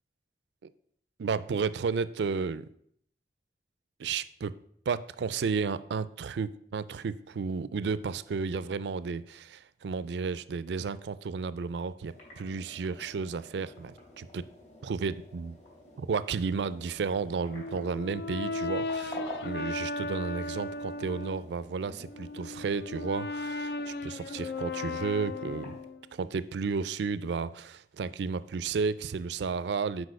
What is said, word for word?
Bah, pour être honnête, euh, je peux pas te conseiller un, un truc, un truc ou, ou deux parce qu'il y a vraiment des, comment dirais-je, des, des incontournables au Maroc. Il y a plusieurs choses à faire. Bah, tu peux trouver trois climats différents dans, le- dans un même pays, tu vois. Mais je te donne un exemple. Quand tu es au nord, bah voilà, c'est plutôt frais, tu vois. Tu peux sortir quand tu veux. Que- Quand tu es plus au sud, bah, tu as un climat plus sec, c'est le Sahara. Les